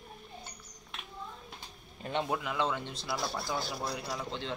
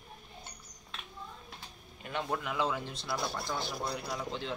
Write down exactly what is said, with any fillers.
எல்லாம் போட்டு நல்லா ஒரு அஞ்சு நிமிஷம் நல்லா பச்சை வாசனை போக வரைக்கும் நல்லா கொதி